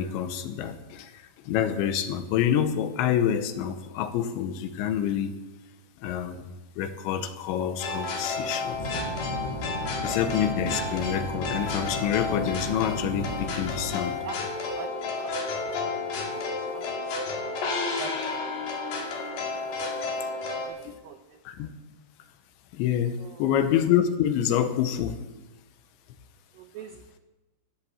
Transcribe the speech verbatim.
it comes to that. That's very smart. But you know, for iOS now, for Apple phones, you can't really um, record calls, conversations, except maybe there's screen record. And if I'm screen recording, it's not actually picking the sound. Yeah, for my business phone is Apple phone.